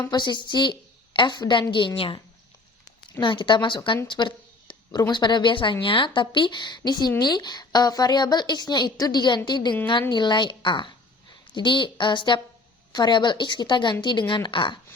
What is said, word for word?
posisi F dan G-nya. Nah, kita masukkan seperti rumus pada biasanya, tapi di sini uh, variabel X-nya itu diganti dengan nilai A. Jadi uh, setiap variabel X kita ganti dengan A.